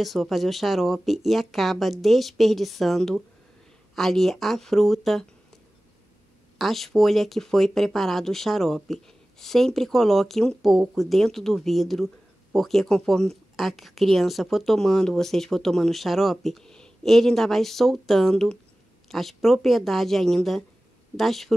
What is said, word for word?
pessoa fazer o xarope e acaba desperdiçando ali a fruta, as folhas que foi preparado o xarope. Sempre coloque um pouco dentro do vidro, porque conforme a criança for tomando, vocês for tomando o xarope, ele ainda vai soltando as propriedades ainda das frutas.